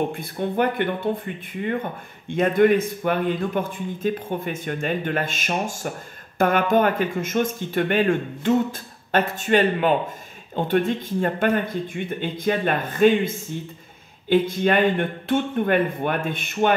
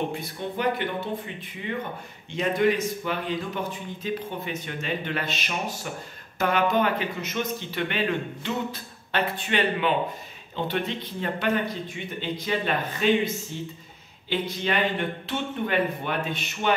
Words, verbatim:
Puisqu'on voit que dans ton futur, il y a de l'espoir, il y a une opportunité professionnelle, de la chance par rapport à quelque chose qui te met le doute actuellement. On te dit qu'il n'y a pas d'inquiétude et qu'il y a de la réussite et qu'il y a une toute nouvelle voie, des choix